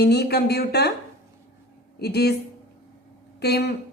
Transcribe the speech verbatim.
mini computer. It is came